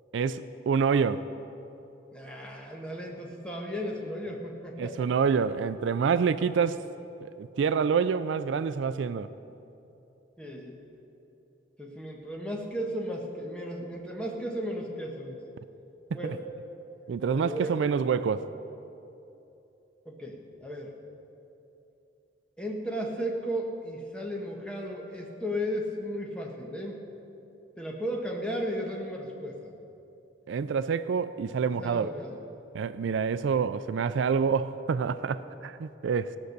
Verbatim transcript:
Es un hoyo. Ah, dale, entonces estaba bien, es un hoyo. Es un hoyo. Entre más le quitas tierra al hoyo, más grande se va haciendo. Sí. Entonces, mientras más queso, más que menos, mientras más queso, menos queso. Bueno, Mientras más queso, menos huecos. ok, a ver. Entra seco y sale mojado. Esto es muy fácil, ¿eh? Te la puedo cambiar y es la misma respuesta. Entra seco y sale Sale mojado. mojado. Eh, mira, eso se me hace algo. es